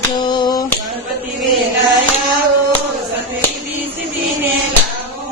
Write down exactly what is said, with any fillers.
Ganpati વેલાયા